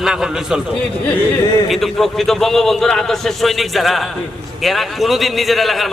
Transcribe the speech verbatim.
না করলেই চলতো, কিন্তু প্রকৃত বঙ্গবন্ধুর আদর্শের সৈনিক যারা, এরা কোনোদিন নিজের এলাকার